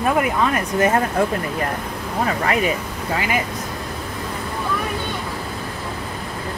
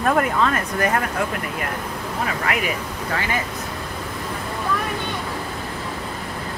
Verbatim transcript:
Nobody on it, so they haven't opened it yet. I want to write it. Darn it.